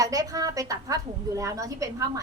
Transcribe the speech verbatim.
อยากได้ผ้าไปตัดผ้าถุงอยู่แล้วเนาะที่เป็นผ้าไหม